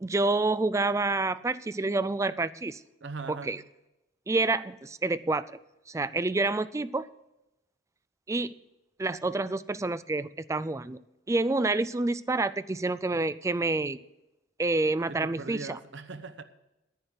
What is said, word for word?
yo jugaba parchís y le dije, vamos a jugar parchís. Ajá, ok. Ajá. Y era de cuatro. O sea, él y yo éramos equipo y las otras dos personas que estaban jugando. Y en una él hizo un disparate que hicieron que me, que me eh, matara mi ficha.